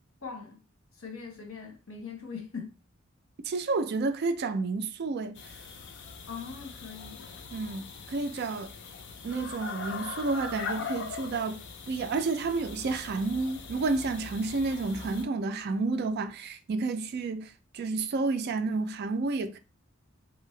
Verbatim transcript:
逛，随便随便每天住一。其实我觉得可以找民宿诶，哦，可以。嗯，可以找那种民宿的话，感觉可以住到不一样，而且他们有一些韩屋，如果你想尝试那种传统的韩屋的话，你可以去就是搜一下那种韩屋也可。